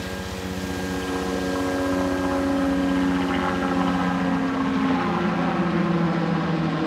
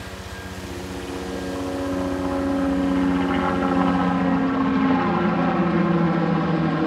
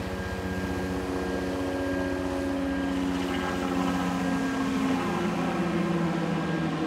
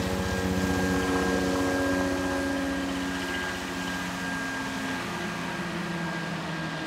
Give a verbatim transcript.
(no speech)